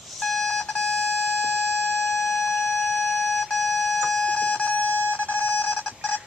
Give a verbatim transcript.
(no speech)